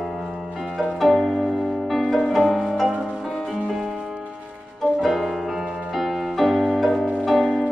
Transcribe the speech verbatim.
(no speech)